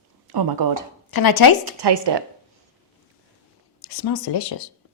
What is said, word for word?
Oh my God. Can I taste? Taste it. It smells delicious.